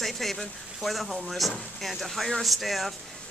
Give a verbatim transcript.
safe haven for the homeless and to hire a staff